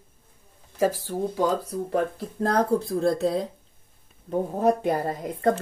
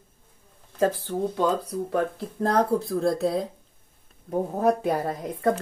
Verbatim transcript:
तब superb superb, कितना खूबसूरत है, बहुत प्यारा है इसका।